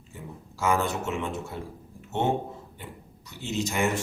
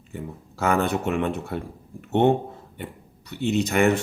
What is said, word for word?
뭐 가나 조건을 만족하고 에프 일이 자연수